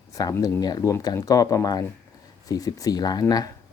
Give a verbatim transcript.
สามสิบเอ็ดเนี่ยรวมกันก็ประมาณสี่สิบสี่ล้านนะ